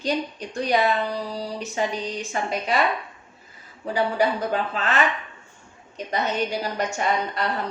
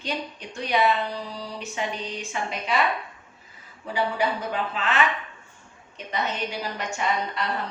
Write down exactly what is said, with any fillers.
Mungkin itu yang bisa disampaikan. Mudah-mudahan bermanfaat. Kita akhiri dengan bacaan alhamdulillah.